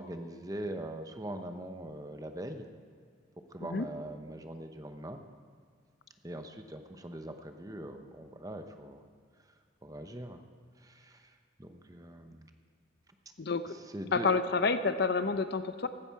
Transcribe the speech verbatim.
organisé, heu, souvent en amont, heu, la veille pour prévoir Mmh mh. ma ma journée du lendemain et ensuite, en fonction des imprévus, heu, bon voilà, il faut faut réagir. Donc hem, Donc, c'est à part le de travail, tu as pas vraiment de temps pour toi?